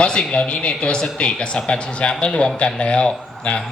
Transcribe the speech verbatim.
เพราะสิ่งเหล่านี้ในตัวสติกับสัมปชัญญะเมื่อรวมกันแล้วนะ